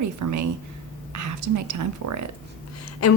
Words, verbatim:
for me, I have to make time for it.